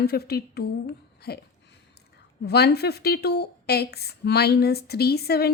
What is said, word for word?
One fifty to है। One fifty to x minus three seventy